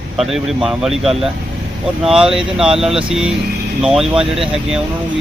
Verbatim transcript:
ਸਾਡੇ ਲਈ ਬੜੀ ਮਾਣ ਵਾਲੀ ਗੱਲ ਹੈ। ਔਰ ਨਾਲ ਇਹਦੇ ਨਾਲ ਨਾਲ ਅਸੀਂ ਨੌਜਵਾਨ ਜਿਹੜੇ ਹੈਗੇ ਆ ਉਹਨਾਂ ਨੂੰ ਵੀ